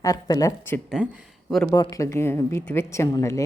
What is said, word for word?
അർപ്പെല്ലാം അരച്ചിട്ട് ഒരു ബോട്ടിൽ ബീറ്റ് വെച്ചങ്ങുണ്ടല്ലേ